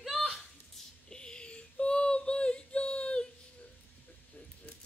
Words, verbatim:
God! Oh my gosh!